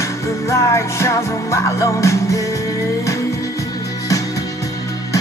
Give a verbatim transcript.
The light shines on my loneliness.